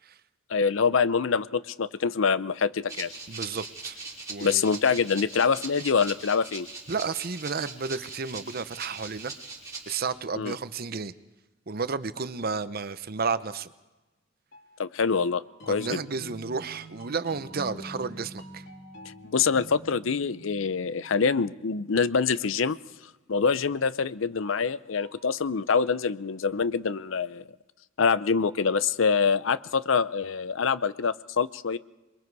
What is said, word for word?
أيوه، اللي هو بقى المهم إنها ما تنطش نطتين في م محيطتك يعني. بالضبط. و بس ممتعة جدًا، دي بتلعبها في نادي والّا بتلعبها فين؟ لأ، في ملاعب بدل كتير موجودة فاتحة حوالينا، الساعة بتبقى بمِيّة إمم. وخمسين جنيه والمضرب بيكون ما ما في الملعب نفسه. طب حلو والله، كويس جدًا. فبنحجز ونروح، ولعبة ممتعة بتحرك جسمك. بُص أنا الفترة دي آآ حاليًا ن بانزل في الgym، موضوع الgym ده فارق جدًا معايا، يعني كنت أصلًا متعود أنزل من زمان جدًا ألعب gym وكده، بس قعدت فترة آآ ألعب بعد كده فصلت شوية.